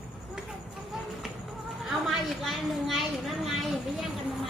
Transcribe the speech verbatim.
เอามาอีกลายหนึ่งไงอยู่นั่นไงไปแย่งกันทำไม